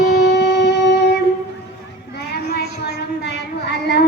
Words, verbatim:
দয়াময় পরম দয়ালু আল্লাহ